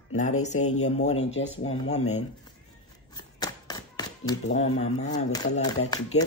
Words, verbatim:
Now they saying you're more than just one woman. You blowing my mind with the love that you give